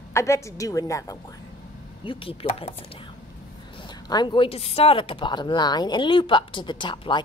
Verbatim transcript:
I bet to do another one. You keep your pencil down. I'm going to start at the bottom line and loop up to the top like